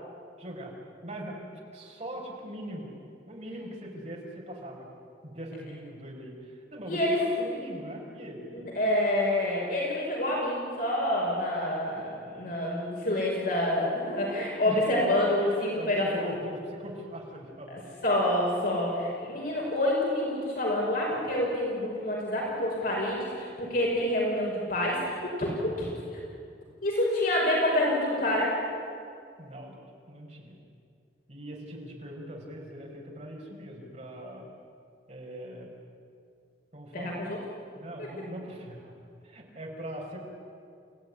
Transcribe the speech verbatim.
jogar. Mas só, tipo, o mínimo. O mínimo que você fizesse, você passava. Dessa gente doida aí. Não, mas e ele? O mínimo, né? E ele? É, ele não jogou a mim, só na, na, no silêncio da... observando o ciclo pegar fogo. Só, só. Menino, oito minutos falando, ah, porque eu tenho um grupo no WhatsApp com os parentes, porque tem reunião de pais. Isso tinha a ver com a pergunta do cara? Não, não tinha. E esse tipo de pergunta, às vezes, é feita para isso mesmo, para... É, Ferrar com os outros? Não, não precisa. É para ser